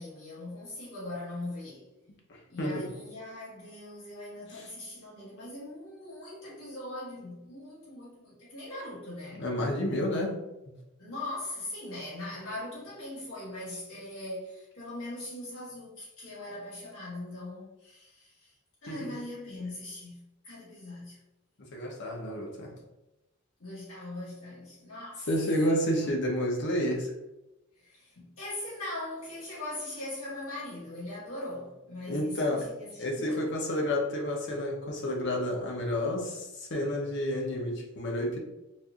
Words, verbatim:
anime, eu não consigo agora não ver. E aí, ai Deus, eu ainda tô insistindo nele, mas é muito episódio, muito, muito, muito. É que nem Naruto, né? É mais de mil, né? Nossa, sim, né? Na- Naruto também foi, mas é, pelo menos tinha o Sasuke, que eu era apaixonada, então, ai, valia a pena assistir cada episódio. Você gostava de Naruto, né? Gostava bastante. Você chegou a Nossa, assistir Demon Slayer? esse não, quem chegou a assistir esse foi meu marido, ele adorou, mas esse eu não Então, cheguei a assistir esse aí foi não. consagrado, teve uma cena consagrada a melhor cena de anime, tipo, o melhor episódio.